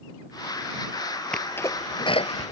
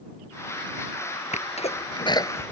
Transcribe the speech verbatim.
(no speech)